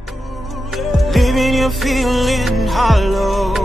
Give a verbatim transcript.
Leaving you feeling hollow.